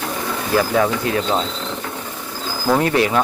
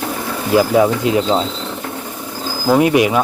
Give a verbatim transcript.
เหยียบแล้วเป็นทีเรียบร้อยโมมีเบรกเนาะ